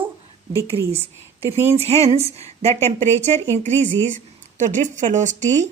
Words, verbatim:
decrease. It means hence the temperature increases, so drift velocity